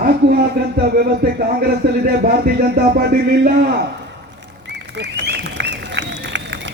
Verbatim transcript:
ಹಾಕುವಂತ ವ್ಯವಸ್ಥೆ ಕಾಂಗ್ರೆಸ್ ಅಲ್ಲಿದೆ, ಭಾರತೀಯ ಜನತಾ ಪಾರ್ಟಿ ಇಲ್ಲ.